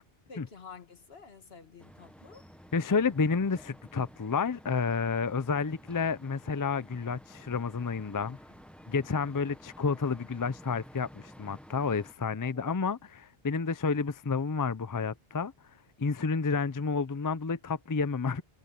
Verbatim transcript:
Peki hangisi en sevdiğin tatlı? Ya şöyle benim de sütlü tatlılar eee, özellikle mesela güllaç Ramazan ayında geçen böyle çikolatalı bir güllaç tarifi yapmıştım hatta o efsaneydi ama benim de şöyle bir sınavım var bu hayatta insülin direncim olduğundan dolayı tatlı yememem